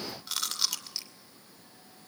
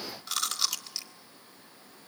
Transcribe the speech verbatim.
(no speech)